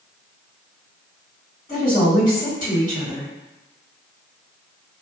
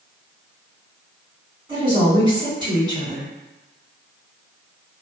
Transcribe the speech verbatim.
That is all we've said to each other.